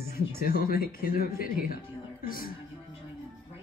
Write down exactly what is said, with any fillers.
Still making a video.